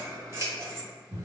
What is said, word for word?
(no speech)